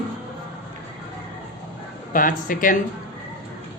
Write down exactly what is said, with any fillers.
पाँच सेकेंड